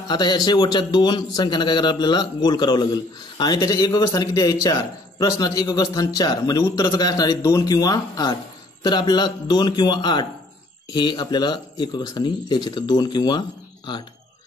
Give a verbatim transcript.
आता ह्या शेवटच्या दोन संख्यांना काय करायला आपल्याला गोल करावं लागेल आणि त्याच्या एकक स्थान किती आहे चार. प्रश्नाचे एकक स्थान चार म्हणजे उत्तराचं काय असणार आहे दोन किंवा आठ. तर आपल्याला दोन किंवा आठ हे आपल्याला एकक स्थानी द्यायचे तर दोन किंवा आठ.